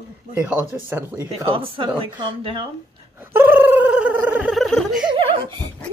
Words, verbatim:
They all just suddenly They all suddenly calmed down?